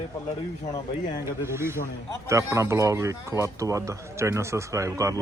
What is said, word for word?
ਪੱਲੜ ਵੀ ਵਿਛਾਉਣਾ ਬਾਈ, ਐਂ ਕਦੇ ਥੋੜੀ ਵਿਛਾਉਣੇ। ਤੇ ਆਪਣਾ ਬਲੌਗ ਵੇਖੋ ਵੱਧ ਤੋਂ ਵੱਧ, ਚੈਨਲ ਸਬਸਕ੍ਰਾਈਬ ਕਰ ਲਓ।